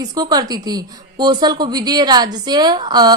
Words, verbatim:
इसको करती थी, कौशल को विधि राज्य से